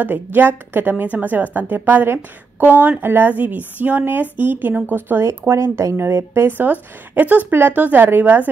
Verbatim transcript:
de Jack, que también se me hace bastante padre, con las divisiones y tiene un costo de cuarenta y nueve pesos. Estos platos de arriba se